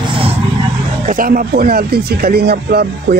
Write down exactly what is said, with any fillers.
Kasama po natin si Kalingap Love, Kuya